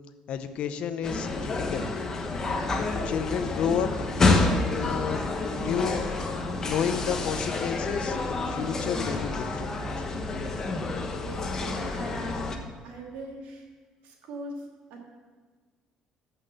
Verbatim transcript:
Education is critical. Children grow up uh, new, knowing the consequences, future benefit. I wish schools